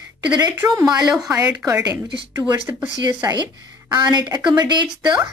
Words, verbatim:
to the retromylohyoid curtain, which is towards the posterior side, and it accommodates the